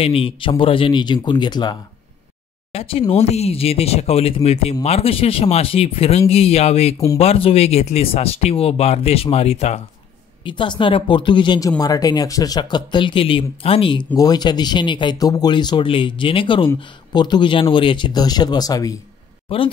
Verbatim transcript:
त्यांनी शंभूराजांनी जिंकून घेतला। याची नोंदही जेदेशा कवलीत मिळते। मार्गशीर्ष मासी फिरंगी यावे कुंभार जोवे घेतले साष्टी व बारदेश मारिता। इथं असणाऱ्या पोर्तुगीजांची मराठ्यांनी अक्षरशः कत्तल केली आणि गोव्याच्या दिशेने काही तोफगोळी सोडले जेणेकरून पोर्तुगीजांवर याची दहशत बसावी। परंतु